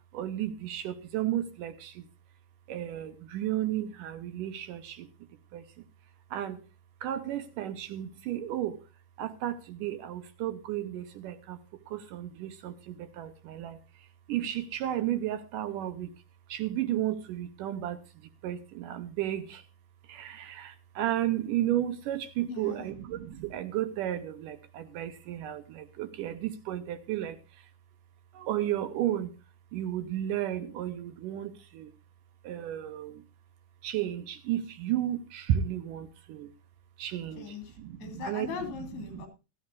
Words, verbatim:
or leave the shop. It's almost like she's uh, ruining her relationship with the person. And countless times she would say, oh, after today I will stop going there so that I can focus on doing something better with my life. If she try, maybe after one week, she'll be the one to return back to the person and beg. And you know, such people, Yeah. I got I got tired of like advising her. I was like, okay, at this point I feel like on your own you would learn, or you would want to um, change if you truly want to change. Change. And Exactly. I And that's one thing about